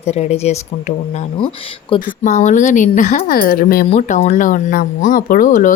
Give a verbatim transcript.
Ready చేసుకుంటూ ఉన్నాను. కొద్ది మామూలుగా నిన్న మేము టౌన్లో ఉన్నాము. అప్పుడు